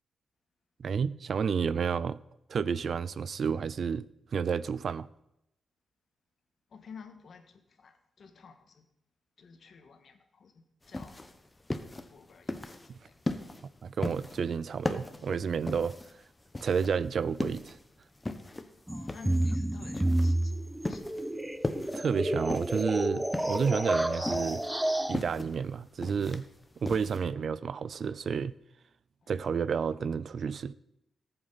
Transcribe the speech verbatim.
哎，想问你有没有特别喜欢什么食物，还是你有在煮饭吗？我平常是不会煮饭，就是通常是就是去外面买，或者叫 Uber Eats 之类的。啊，跟我最近差不多，我也是每天都才在家里叫 Uber Eats。哦，那你是特别喜欢吃什么东西？特别喜欢我就是我最喜欢的应该是意大利面吧，只是 Uber Eats 上面也没有什么好吃的，所以在考虑要不要等等出去吃。